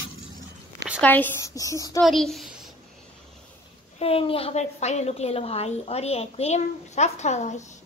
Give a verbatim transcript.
Guys this is story. And यहाँ पर final look ले लो भाई। और ये एक्वेरियम साफ था भाई।